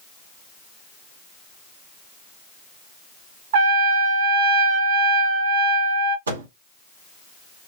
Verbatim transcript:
(no speech)